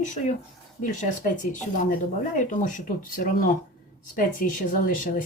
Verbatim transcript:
Більше я спецій сюди не додаю, тому що тут все одно спеції ще залишилися.